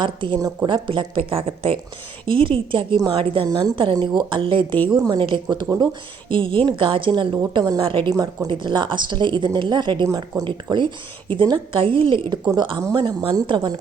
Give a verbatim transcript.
ಆರತಿಯನ್ನು ಕೂಡ ಬೆಳಗಬೇಕಾಗತ್ತೆ. ಈ ರೀತಿಯಾಗಿ ಮಾಡಿದ ನಂತರ ನೀವು ಅಲ್ಲೇ ದೇವ್ರ ಮನೇಲಿ ಕೂತ್ಕೊಂಡು ಈ ಏನು ಗಾಜಿನ ಲೋಟವನ್ನು ರೆಡಿ ಮಾಡ್ಕೊಂಡಿದ್ರಲ್ಲ ಅಷ್ಟರಲ್ಲೇ ಇದನ್ನೆಲ್ಲ ರೆಡಿ ಮಾಡ್ಕೊಂಡು ಇಟ್ಕೊಳ್ಳಿ. ಇದನ್ನು ಕೈಯಲ್ಲಿ ಇಟ್ಕೊಂಡು ಅಮ್ಮನ ಮಂತ್ರವನ್ನು